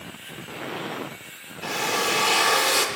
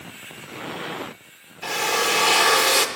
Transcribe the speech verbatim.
(no speech)